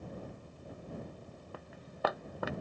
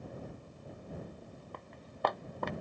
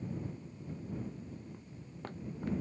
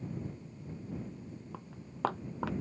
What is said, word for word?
(no speech)